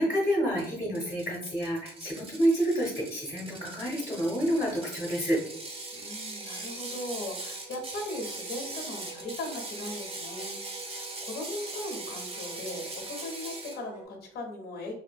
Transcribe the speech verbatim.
中では日々の生活や仕事の一部として自然と関わる人が多いのが特徴です。うーん、なるほど。やっぱり自然との距離感が違うんですね。子供の頃の環境で大人になってからの価値観にも影